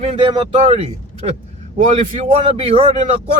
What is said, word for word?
in them authority. Well, if you want to be heard in a court